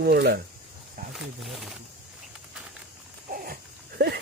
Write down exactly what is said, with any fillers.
Mua nè.